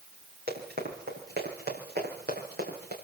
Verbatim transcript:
(no speech)